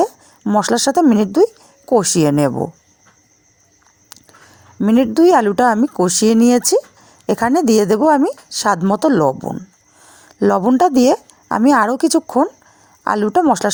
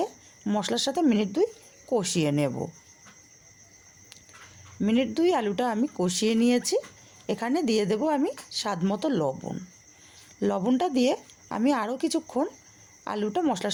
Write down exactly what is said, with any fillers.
মশলার সাথে মিনিট দুই কষিয়ে নেব। মিনিট দুই আলুটা আমি কষিয়ে নিয়েছি। এখানে দিয়ে দেব আমি স্বাদ মতো লবণ। লবণটা দিয়ে আমি আরও কিছুক্ষণ আলুটা মশলার